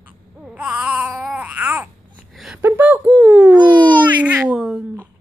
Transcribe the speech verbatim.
เป็นเป้ากวง